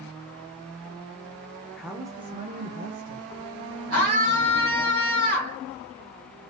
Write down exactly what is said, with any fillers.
How is this money invested? Ah!